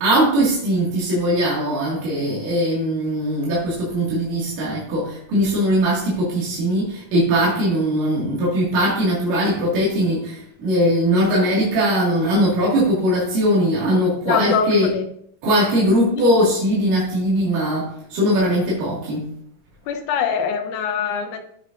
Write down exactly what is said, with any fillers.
autoestinti, se vogliamo, anche ehm, da questo punto di vista, ecco, quindi sono rimasti pochissimi e i parchi, non, non, proprio i parchi naturali protetti in Nord America non hanno proprio popolazioni, hanno qualche, qualche gruppo sì di nativi, ma sono veramente pochi. Questa è una, una